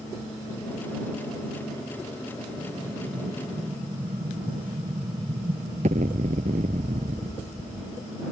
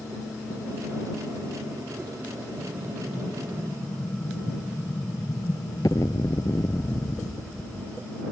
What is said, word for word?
(no speech)